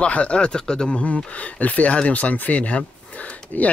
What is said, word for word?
راح اعتقد انهم الفئه هذه مصنفينها يعني